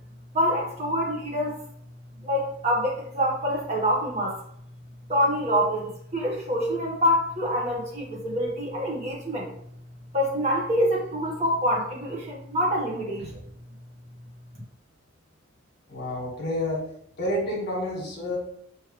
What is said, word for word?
While extrovert leaders, like a big example is Elon Musk, Tony Robbins, create social impact through energy, visibility, and engagement. Personality is a tool for contribution, not a limitation. Wow, prayer, parenting dominance uh,